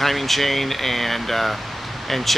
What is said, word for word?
timing chain and uh, and check